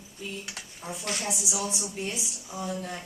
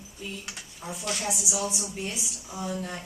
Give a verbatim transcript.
The, our forecast is also based on uh,